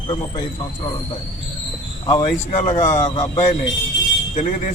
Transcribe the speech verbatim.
ముప్పై ముప్పై ఐదు సంవత్సరాలు ఉంటాయి. ఆ వయసు గల ఒక అబ్బాయిని తెలుగుదేశం